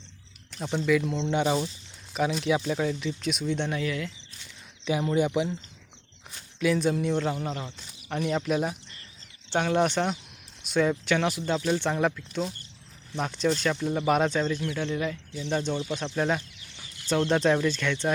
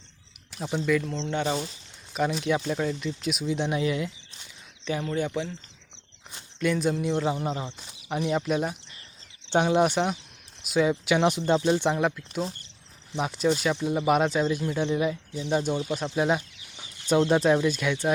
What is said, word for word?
आपण बेड मोडणार आहोत, कारण की आपल्याकडे ड्रिपची सुविधा नाही आहे. त्यामुळे आपण प्लेन जमिनीवर लावणार आहोत आणि आपल्याला चांगला असा सोया चणासुद्धा आपल्याला चांगला पिकतो. मागच्या वर्षी आपल्याला बाराचा ॲव्हरेज मिळालेला आहे, यंदा जवळपास आपल्याला चौदाचा ॲव्हरेज घ्यायचा आहे.